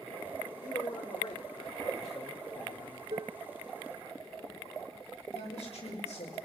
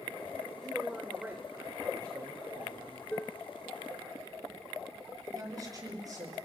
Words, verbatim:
Jan is cheating.